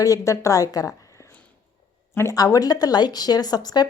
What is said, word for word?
एकदा ट्राय करा आणि आवडलं तर लाईक शेअर सबस्क्राईब